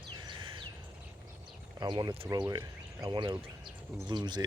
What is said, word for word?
I want to throw it. I want to lose it.